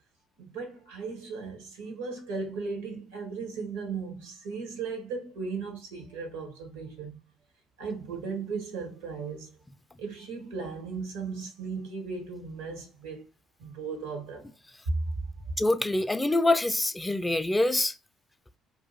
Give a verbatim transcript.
But I swear, she was calculating every single move. She is like the queen of secret observation. I wouldn't be surprised if she planning some sneaky way to mess with both of them. Totally. And you know what is hilarious?